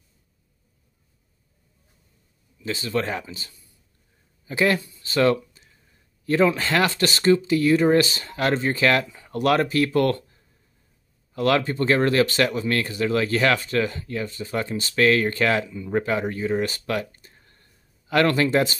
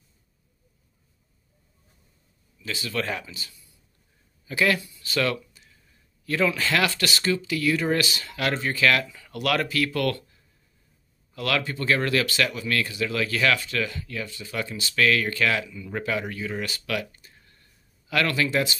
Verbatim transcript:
this is what happens. Okay, so you don't have to scoop the uterus out of your cat. A lot of people, a lot of people get really upset with me because they're like, you have to, you have to fucking spay your cat and rip out her uterus. But I don't think that's